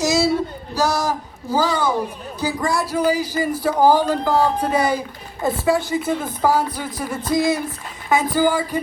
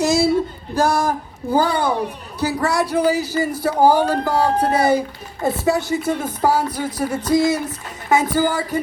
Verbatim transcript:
in the world. Congratulations to all involved today, especially to the sponsors, to the teams, and to our